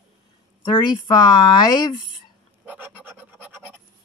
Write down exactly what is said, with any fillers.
thirty-five,